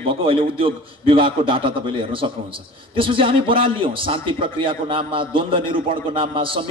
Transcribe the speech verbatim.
भएको अहिले उद्योग विभागको डाटा तपाईले हेर्न सक्नुहुन्छ। त्यसपछि हामी बराल लियौं शान्ति प्रक्रियाको नाममा, द्वन्द्व निरूपणको नाममा,